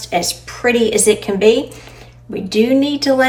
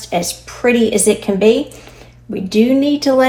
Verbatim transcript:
as pretty as it can be. We do need to let